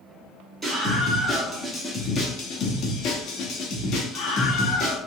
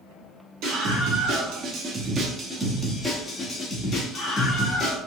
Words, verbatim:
(no speech)